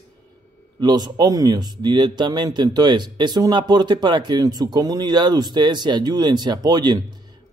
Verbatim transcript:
los ohmios directamente. Entonces, esto es un aporte para que en su comunidad ustedes se ayuden, se apoyen.